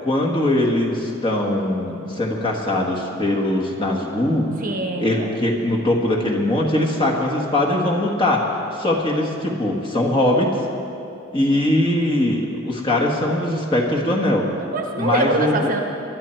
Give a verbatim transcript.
Quando eles estão sendo caçados pelos Nazgûl, ele, que, no topo daquele monte, eles sacam as espadas e vão lutar. Só que eles, tipo, são hobbits e os caras são os espectros do anel. Mas, Mas o...